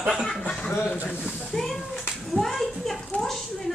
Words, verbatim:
Then why the apportionment